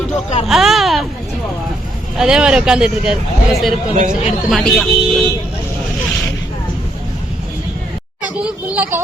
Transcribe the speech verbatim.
அதே மாதிரி உட்காந்துட்டு இருக்காரு. செருப்பு எடுத்து மாட்டிக்கலாம்.